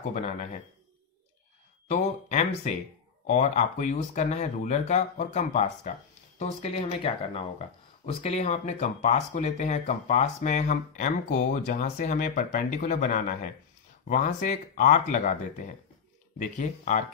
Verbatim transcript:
को बनाना है। तो एम से और आपको यूज करना है रूलर का और कंपास का। तो उसके लिए हमें क्या करना होगा, उसके लिए हम अपने कंपास को लेते हैं। कंपास में हम एम को जहां से हमें परपेंडिकुलर बनाना है वहां से एक आर्क लगा देते हैं। देखिए आर्क